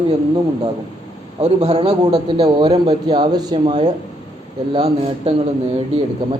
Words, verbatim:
എന്നും ഉണ്ടാകും. അവർ ഭരണകൂടത്തിൻ്റെ ഓരം പറ്റി ആവശ്യമായ എല്ലാ നേട്ടങ്ങളും നേടിയെടുക്കാം.